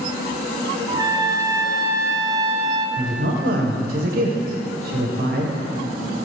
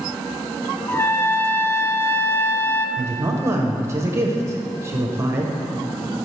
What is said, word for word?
I did not learn much as a gift, she replied.